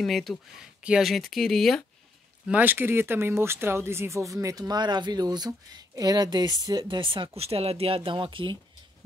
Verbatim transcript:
que a gente queria, mas queria também mostrar o desenvolvimento maravilhoso, era desse, dessa costela de Adão aqui,